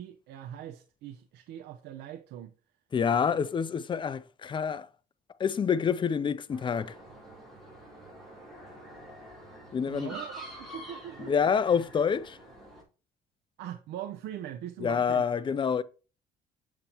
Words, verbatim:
Er heißt, ich stehe auf der Leitung. Ja, es ist, ist, äh, ka- ist ein Begriff für den nächsten Tag. Wie nennt man? Ja, auf Deutsch? Ah, Morgan Freeman. Bist du Morgan Freeman? Ja, genau.